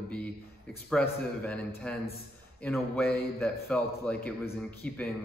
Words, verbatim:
be expressive and intense in a way that felt like it was in keeping